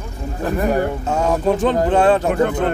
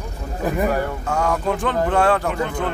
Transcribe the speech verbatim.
Ah, control beraya tak control.